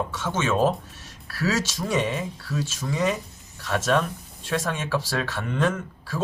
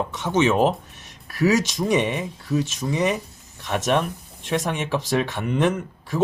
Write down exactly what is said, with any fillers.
하고요. 그 중에 그 중에 가장 최상의 값을 갖는 그곳